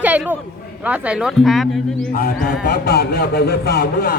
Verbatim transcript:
ใจลูกรอใส่รถครับอาจารย์ตาตาแล้วก็จะฝ่าเมื่อ